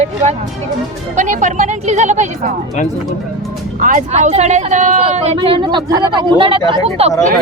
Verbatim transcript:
पण हे परमनंटली झालं पाहिजे सर. आज पावसाळ्यात उन्हाळ्यात खूप तकलीफ